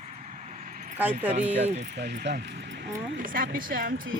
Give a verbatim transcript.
काहीतरी आमची